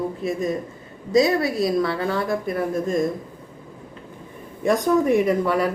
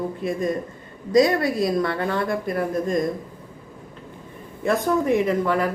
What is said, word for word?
நோக்கியது. தேவகியின் மகனாக பிறந்தது. யசோதையுடன் வளர்ந்த